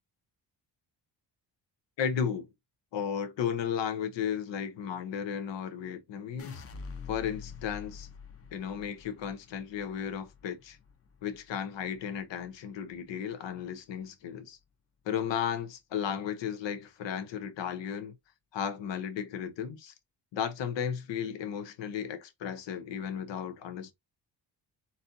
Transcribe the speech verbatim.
I do. Or tonal languages like Mandarin or Vietnamese, for instance, you know, make you constantly aware of pitch, which can heighten attention to detail and listening skills. Romance languages like French or Italian have melodic rhythms that sometimes feel emotionally expressive even without understanding